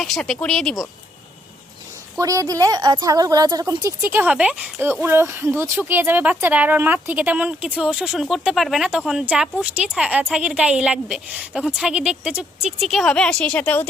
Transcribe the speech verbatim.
একসাথে করিয়ে দিব। করিয়ে দিলে ছাগলগুলো যেরকম চিকচিকে হবে, দুধ শুকিয়ে যাবে, বাচ্চারা আর ওর মাঠ থেকে তেমন কিছু শোষণ করতে পারবে না, তখন যা পুষ্টি ছাগির গায়েই লাগবে, তখন ছাগি দেখতে চিকচিকে হবে আর সেই সাথে